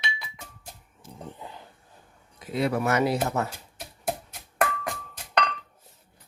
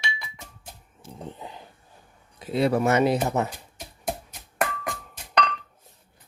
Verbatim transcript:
โอเคประมาณนี้ครับอ่ะ